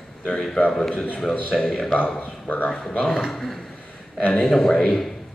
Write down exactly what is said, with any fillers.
the Republicans will say about Barack Obama. And in a way,